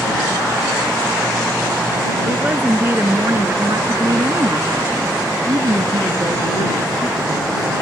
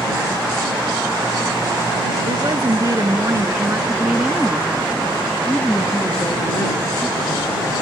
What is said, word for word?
It was indeed a morning that marked the great animal. Even if he had